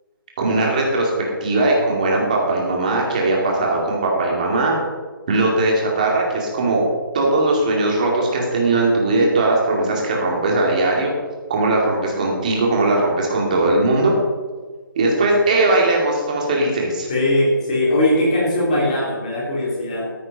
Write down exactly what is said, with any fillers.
como una retrospectiva de cómo eran papá y mamá, qué había pasado con papá y mamá. Lote de chatarra, que es como todos los sueños rotos que has tenido en tu vida y todas las promesas que rompes a diario, cómo las rompes contigo, cómo las rompes con todo el mundo. Y después, ¡eh, bailemos! Somos felices. Sí, sí. Oye, ¿qué canción bailamos? Me da curiosidad.